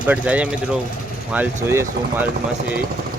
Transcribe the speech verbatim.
આગળ જઈએ મિત્રો, માલ જોઈએ શું માલમાં છે.